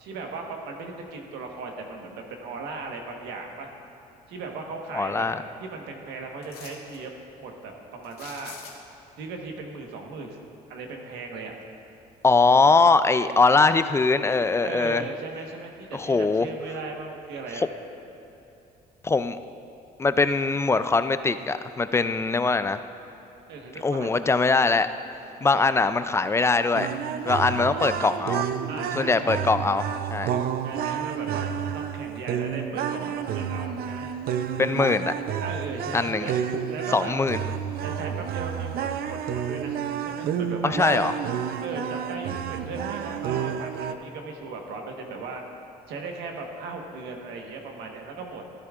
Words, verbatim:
ที่แบบว่ามันไม่ได้จะกินตัวละครแต่มันเหมือนมันเป็นออร่าอะไรบางอย่างป่ะที่แบบว่าเขาขายที่มันเป็นแพงแล้วเขาจะใช้ทีหมดแบบประมาณว่านี่ก็ทีเป็นหมื่นสองหมื่นอะไรเป็นแพงเลยอ่ะอ๋อไอออร่าที่พื้นเออเออเออใช่ไหมใช่ไหมโอ้โหผมผมมันเป็นหมวดคอสเมติกอ่ะมันเป็นเรียกว่าอะไรนะโอ้โหก็จำไม่ได้แล้วบางอันอ่ะมันขายไม่ได้ด้วยบางอันมันต้องเปิดกล่องเอาส่วนใหญ่เปิดกล่องเอาใช่เป็นหมื่นอ่ะอันหนึ่งสองหมื่นอ๋อใช่หรอใช้ได้แค่แบบห้าหกเดือนอะไรอย่างเงี้ยประมาณนี้แล้วก็หมด